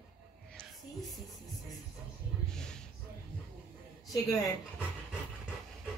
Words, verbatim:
See, see, see, see. Shake your hand.